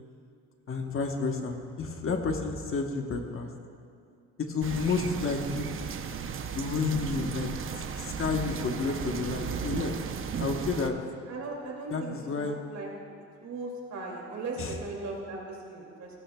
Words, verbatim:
and vice versa. If that person serves you breakfast, it will most likely ruin you, like scar you for the rest of your life. So yeah, I would say that I don't I don't that think is it why. would like it will sky unless you don't love that person in the first